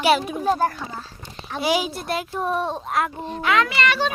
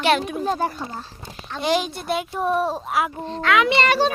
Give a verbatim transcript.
কেন তুমি দেখা এই যে দেখো আগুন, আমি আগুন